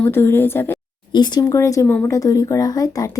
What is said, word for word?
মোমো তৈরি হয়ে যাবে। স্টিম করে যে মোমোটা তৈরি করা হয় তার